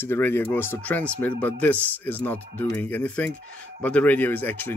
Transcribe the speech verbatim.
the radio goes to transmit, but this is not doing anything, but the radio is actually